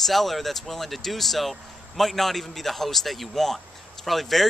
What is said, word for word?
seller that's willing to do so might not even be the host that you want. It's probably very